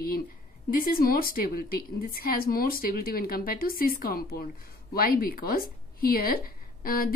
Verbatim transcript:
This is more stability. This has more stability when compared to cis compound. Why? Because here uh,